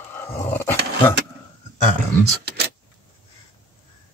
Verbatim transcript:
and